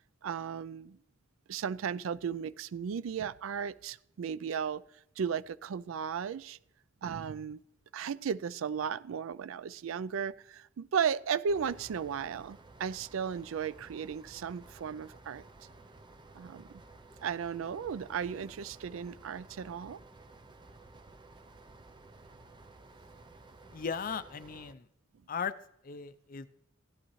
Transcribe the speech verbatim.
Um, Sometimes I'll do mixed media art. Maybe I'll do like a collage. Um, I did this a lot more when I was younger, but every once in a while, I still enjoy creating some form of art. Um, I don't know. Are you interested in art at all? Yeah, I mean, art, it, it